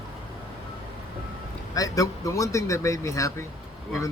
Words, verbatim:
I, the the one thing that made me happy, wow. even